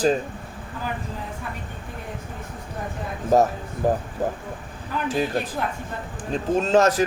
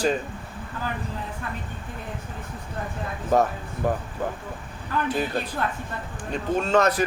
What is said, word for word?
আমার স্বামীর দিক থেকে শরীর সুস্থ আছে, বাহ বাহ বাহ, ঠিক আছে, পূর্ণ আশীর্বাদ।